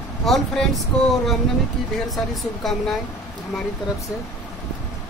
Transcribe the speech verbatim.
All friends को रामनवमी की ढेर सारी शुभकामनाएं हमारी तरफ से।